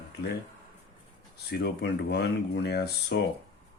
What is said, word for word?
એટલે zero point one ગુણ્યા સો